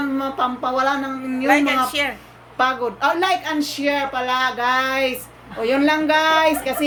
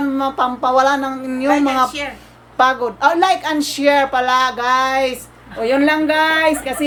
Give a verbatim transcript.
Pampawala ng inyong like mga pagod. Oh, like and share pala, guys. O, yun lang, guys. Kasi